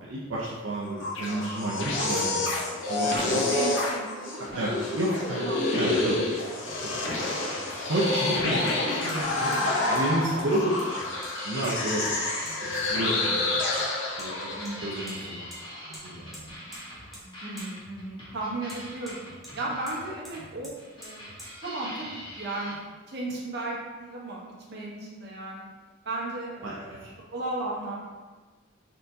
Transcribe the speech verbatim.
Ya, ilk başta falan böyle canımı sıkmayacak şeyler yani. O evet. Yok, yok, yok. Elini sıkılıp bunlar böyle tahmin edebiliyorum. Ya bence evet o e, tamam tabii ki yani change belki değil ama içmeyen için de yani bence e, Maalesef. kapalı alanlar